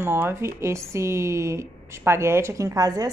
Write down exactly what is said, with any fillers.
nove, esse espaguete aqui em casa é